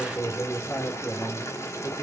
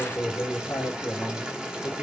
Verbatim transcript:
Ito, so sana po ang